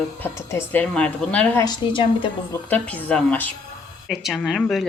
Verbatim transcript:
patateslerim vardı. Bunları haşlayacağım. Bir de buzlukta pizzam var. Evet canlarım, böyle